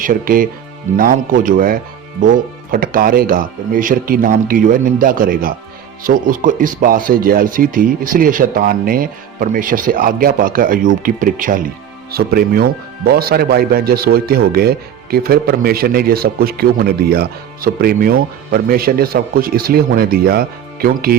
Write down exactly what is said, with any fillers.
परमेश्वर के नाम को जो है वो फटकारेगा, परमेश्वर की नाम की जो है निंदा करेगा। सो उसको इस बात से जेलसी थी, इसलिए शैतान ने परमेश्वर से आज्ञा पाकर अय्यूब की परीक्षा ली। सो प्रेमियों, बहुत सारे भाई बहन जो सोचते हो गए कि फिर परमेश्वर ने ये सब कुछ क्यों होने दिया। सो प्रेमियों, परमेश्वर ने सब कुछ इसलिए होने दिया क्योंकि